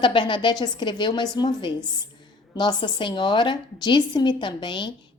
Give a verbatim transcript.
Santa Bernadette escreveu mais uma vez: Nossa Senhora disse-me também